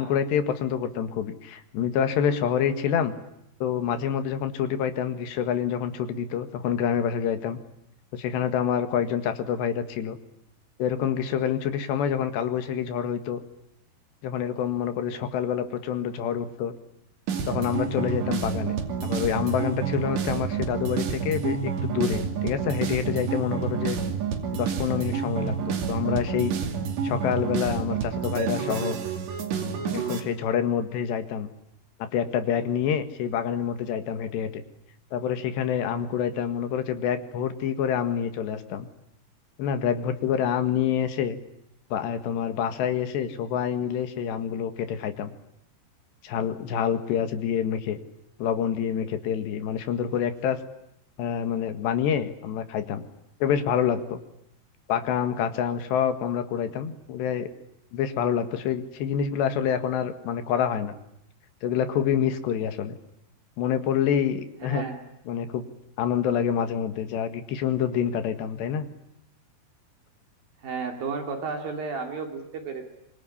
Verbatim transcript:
কুড়াইতে পছন্দ করতাম খুবই। আমি তো আসলে শহরেই ছিলাম। তো মাঝে মধ্যে যখন ছুটি পাইতাম, গ্রীষ্মকালীন যখন ছুটি দিত, তখন গ্রামের বাসায় যাইতাম। তো সেখানে তো আমার কয়েকজন চাচাতো ভাইরা ছিল। তো এরকম গ্রীষ্মকালীন ছুটির সময় যখন কালবৈশাখী ঝড় হইতো, যখন এরকম মনে করে সকালবেলা প্রচন্ড ঝড় উঠতো, তখন আমরা চলে যেতাম বাগানে। আবার ওই আম বাগানটা ছিল হচ্ছে আমার সেই দাদু বাড়ি থেকে বে- একটু দূরে, ঠিক আছে, হেঁটে হেঁটে যাইতে মনে করো যে দশ পনেরো মিনিট সময় লাগতো। তো আমরা সেই সকালবেলা আমার চাচাতো ভাইরা সহ এরকম সেই ঝড়ের মধ্যে যাইতাম, হাতে একটা ব্যাগ নিয়ে সেই বাগানের মধ্যে যাইতাম হেঁটে হেঁটে। তারপরে সেখানে আম কুড়াইতাম, মনে করো যে ব্যাগ ভর্তি করে আম নিয়ে চলে আসতাম। না, ব্যাগ ভর্তি করে আম নিয়ে এসে বা- তোমার বাসায় এসে সবাই মিলে সেই আমগুলো কেটে খাইতাম, ঝাল ঝাল পেঁয়াজ দিয়ে মেখে, লবণ দিয়ে মেখে, তেল দিয়ে, মানে সুন্দর করে একটা আহ, মানে বানিয়ে আমরা খাইতাম। তো বেশ ভালো লাগতো। পাকা আম কাঁচা আম সব আমরা কুড়াইতাম, কুড়ে বেশ ভালো লাগতো। সেই সেই জিনিসগুলো আসলে এখন আর মানে করা হয় না। তো এগুলা খুবই মিস করি আসলে, মনে পড়লেই মানে খুব আনন্দ লাগে মাঝে মধ্যে, যে আগে কি সুন্দর দিন কাটাইতাম, তাই না? হ্যাঁ, তোমার কথা আসলে আমিও বুঝতে পেরেছি।